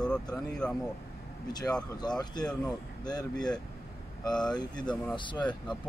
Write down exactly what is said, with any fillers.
Treniramo, bit će jako zahtjevno, derbi je, idemo na sve, na